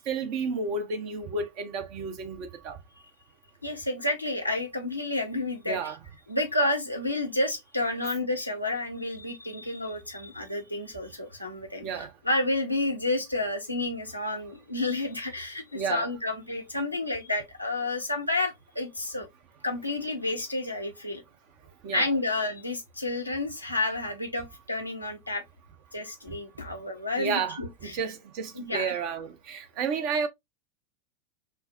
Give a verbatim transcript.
still be more than you would end up using with the tub. Yes, exactly. I completely agree with that. Yeah. Because we'll just turn on the shower and we'll be thinking about some other things also somewhere. Yeah. Or we'll be just uh, singing a song, let the Yeah. song complete, something like that. Uh, somewhere it's uh, completely wastage, I feel. Yeah. And uh, these childrens have a habit of turning on tap, just leave, however. Yeah. Just just to play Yeah. around. I mean, I